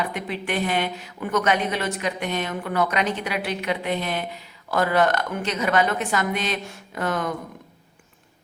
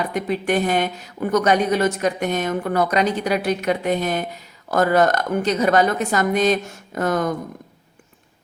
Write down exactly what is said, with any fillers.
मारते पीटते हैं, उनको गाली गलौज करते हैं, उनको नौकरानी की तरह ट्रीट करते हैं और उनके घर वालों के सामने